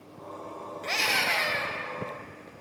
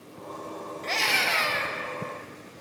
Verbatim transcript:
(no speech)